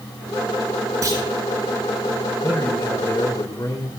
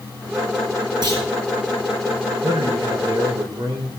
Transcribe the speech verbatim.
Underneath that there, the green